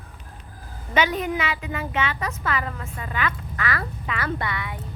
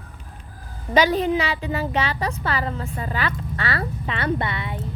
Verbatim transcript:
Dalhin natin ang gatas para masarap ang tambay.